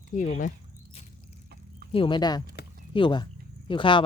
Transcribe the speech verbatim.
หิวไหมหิวไหมดาหิวป่ะหิวข้าว